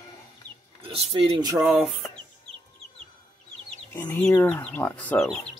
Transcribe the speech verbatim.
this feeding trough in here like so.